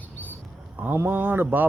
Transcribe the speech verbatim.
আমার বাপ